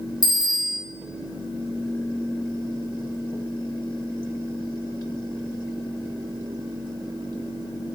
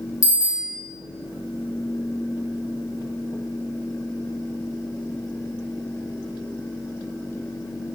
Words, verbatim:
(no speech)